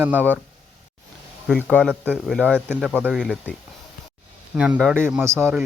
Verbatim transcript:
എന്നവർ പിൽക്കാലത്ത് വിലായത്തിൻ്റെ പദവിയിലെത്തി. ഞണ്ടാടി മസാറിൽ